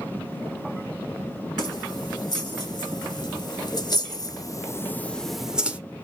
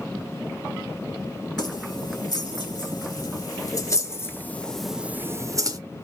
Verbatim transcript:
(no speech)